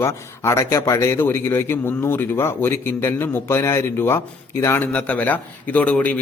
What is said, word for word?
അടയ്ക്ക പഴയത് ഒരു കിലോയ്ക്ക് മുന്നൂറ് രൂപ, ഒരു കിൻഡലിന് മുപ്പതിനായിരം രൂപ. ഇതാണ് ഇന്നത്തെ വില. ഇതോടുകൂടി